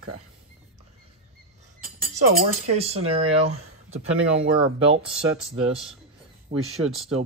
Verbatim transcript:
Okay. So worst case scenario, depending on where our belt sets this, we should still